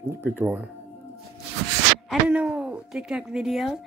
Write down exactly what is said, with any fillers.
Keep it going. I don't know TikTok video.